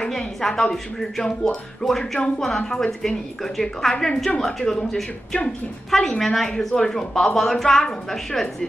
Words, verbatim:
验一下到底是不是真货。如果是真货呢，它会给你一个这个，它认证了这个东西是正品。它里面呢也是做了这种薄薄的抓绒的设计，